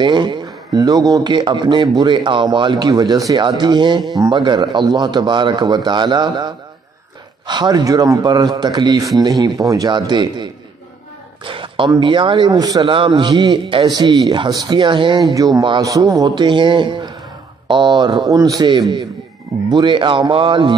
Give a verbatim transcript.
लोगों के अपने बुरे आमाल की वजह से आती हैं, मगर अल्लाह तबारक व तआला हर जुर्म पर तकलीफ नहीं पहुंचाते। अंबिया अलैहिस्सलाम ही ऐसी हस्तियां हैं जो मासूम होते हैं और उनसे बुरे आमाल